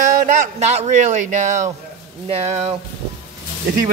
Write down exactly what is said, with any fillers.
No, not not really. No, no. If he was